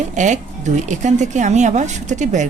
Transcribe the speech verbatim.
এক দুই। এখান থেকে আমি আবার সুতাটি বের